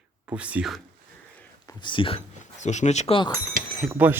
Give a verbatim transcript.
по всіх, по всіх сушничках. Як бачите,